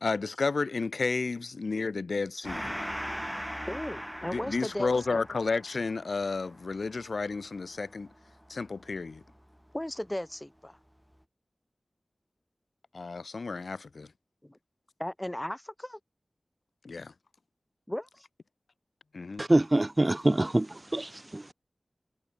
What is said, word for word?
Uh, discovered in caves near the Dead Sea. Ooh, and Th- what's the These Dead scrolls are Sea? a collection of religious writings from the Second Temple period, Where's the Dead Sea, bro? uh, somewhere in Africa. A- In Africa? Yeah. Really? hmm